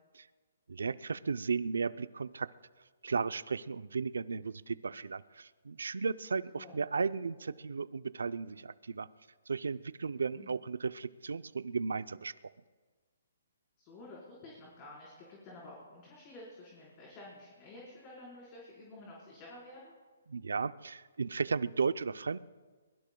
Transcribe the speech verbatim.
Lehrkräfte sehen mehr Blickkontakt, klares Sprechen und weniger Nervosität bei Fehlern. Schüler zeigen oft mehr Eigeninitiative und beteiligen sich aktiver. Solche Entwicklungen werden auch in Reflexionsrunden gemeinsam besprochen. So, das wusste ich noch gar nicht. Gibt es denn aber auch Unterschiede zwischen den Fächern, wie schnell jetzt Schüler dann durch solche Übungen auch sicherer werden? Ja, in Fächern wie Deutsch oder Fremd